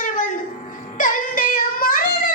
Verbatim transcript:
ತಂದೆಯ ಮರಣ